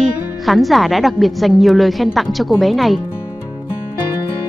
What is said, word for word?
khán giả đã đặc biệt dành nhiều lời khen tặng cho cô bé này.